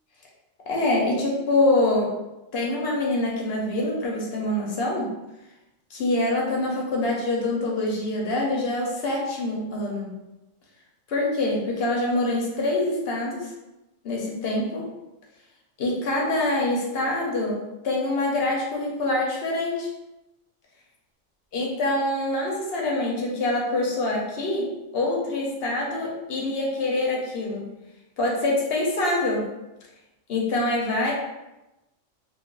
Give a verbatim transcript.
É, e tipo, tem uma menina aqui na vila, pra você ter uma noção, que ela tá na faculdade de odontologia dela, já é o sétimo ano. Por quê? Porque ela já morou em três estados nesse tempo, e cada estado tem uma grade curricular diferente. Então, não necessariamente o que ela cursou aqui, outro estado iria querer aquilo. Pode ser dispensável. Então, aí vai